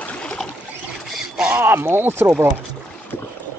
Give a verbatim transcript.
Ah, monstruo, bro.